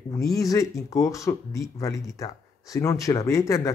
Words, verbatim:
un I S E E in corso di validità. Se non ce l'avete andate